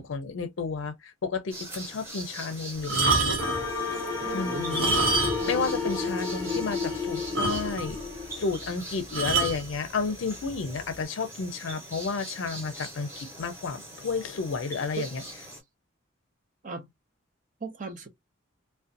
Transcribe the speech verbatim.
ของ ในตัว ปกติเป็นคนชอบกินชานมอยู่แล้ว อืม ไม่ว่าจะเป็นชานมที่มาจากสูตรใต้ สูตรอังกฤษ หรืออะไรอย่างเงี้ย เอาจริง ๆ ผู้หญิงอะอาจจะชอบกินชา เพราะว่าชามาจากอังกฤษมากกว่า ถ้วยสวย หรืออะไรอย่างเงี้ย เอ่อ เพราะความสุข